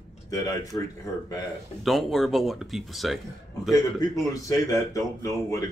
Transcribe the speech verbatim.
that I treat her bad. Don't worry about what the people say. Okay, the, the people who say that don't know what a